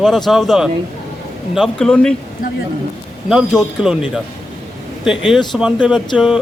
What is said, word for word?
ਵਾਰਾ ਸਾਹਿਬ ਦਾ ਨਵ colony Navjot colony ਦਾ ਤੇ ਇਸ ਸੰਬੰਧ ਦੇ ਵਿੱਚ